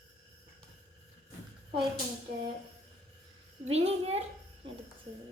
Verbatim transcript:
five பண்ணிட்டு vinegar எடுத்து